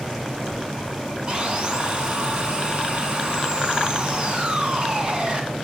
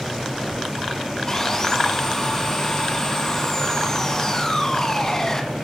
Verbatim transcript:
(no speech)